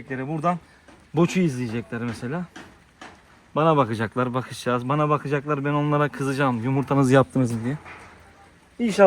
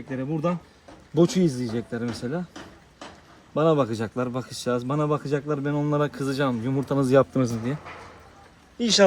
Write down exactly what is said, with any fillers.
Buradan Boç'u izleyecekler mesela. Bana bakacaklar, bakışacağız. Bana bakacaklar, ben onlara kızacağım. Yumurtanızı yaptınız diye. İnşallah.